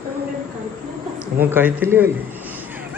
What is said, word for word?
ମୁଁ କହିଥିଲି